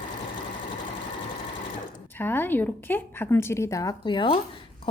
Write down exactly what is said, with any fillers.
자, 이렇게 박음질이 나왔고요.